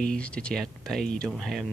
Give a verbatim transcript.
to chat pay you don't have